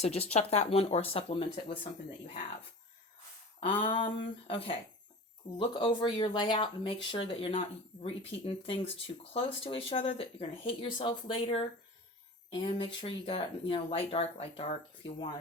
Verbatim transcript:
So just chuck that one or supplement it with something that you have. Um, okay. Look over your layout and make sure that you're not repeating things too close to each other, that you're going to hate yourself later. And make sure you got, you know, light, dark, light, dark if you want.